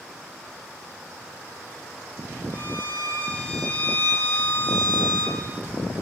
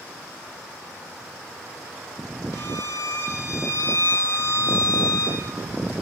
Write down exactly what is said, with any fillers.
(no speech)